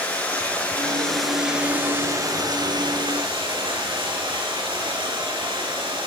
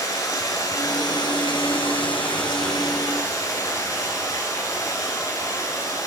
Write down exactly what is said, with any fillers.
(no speech)